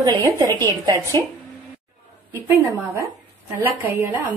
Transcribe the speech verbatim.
திரட்டி எடுத்தாச்சு. இப்ப இந்த மாவை நல்லா கையால